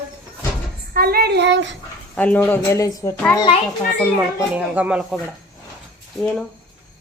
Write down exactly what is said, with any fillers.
ಅಲ್ಲಿ ನೋಡೋ ಎಲೆ ಹಾಕೊಂಡು ಮಾಡ್ಕೊಂಡು ಹಂಗ ಮಲ್ಕೋಬೇಡ. ಏನು